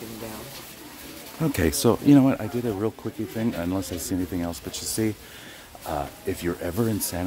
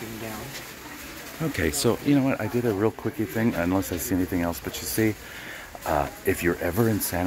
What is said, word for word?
down. Okay, so you know what? I did a real quickie thing, unless I see anything else. But you see, uh, if you're ever in San